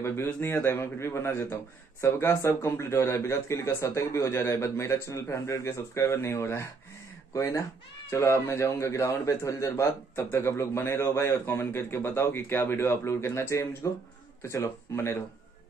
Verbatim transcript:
मैं व्यूज नहीं आता है, मैं फिर भी बना देता हूँ। सबका सब कंप्लीट हो रहा है, विराट कोहली का शतक भी हो जा रहा है, बट मेरा चैनल पे हंड्रेड के सब्सक्राइबर नहीं हो रहा है। कोई ना, चलो अब मैं जाऊंगा ग्राउंड पे थोड़ी देर बाद। तब तक आप लोग बने रहो भाई, और कमेंट करके बताओ कि क्या वीडियो अपलोड करना चाहिए मुझको। तो चलो बने रहो।